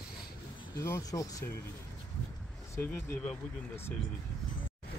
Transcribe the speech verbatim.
Biz onu çok sevirik. Sevirdik ve bugün de sevirik.